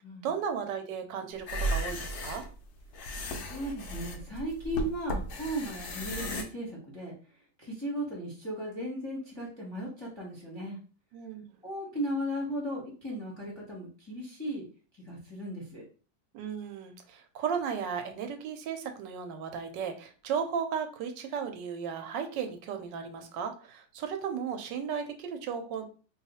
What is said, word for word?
どんな話題で感じることが多いですか？そうですね。最近はコロナやエネルギー政策で記事ごとに主張が全然違って迷っちゃったんですよね。うん、大きな話題ほど意見の分かれ方も厳しい気がするんです。うん、コロナやエネルギー政策のような話題で情報が食い違う理由や背景に興味がありますか？それとも信頼できる情報